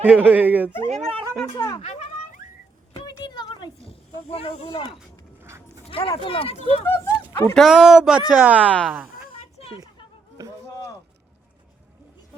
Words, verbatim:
হয়ে গেছে এবার আঠা মাছ আঠা মাছ তুমি তিন নম্বর পাইছো তো বলো বলো চলো চলো উঠাও বাচ্চা